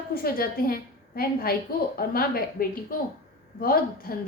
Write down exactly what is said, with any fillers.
खुश हो जाते हैं। बहन भाई को और माँ बे, बेटी को बहुत धन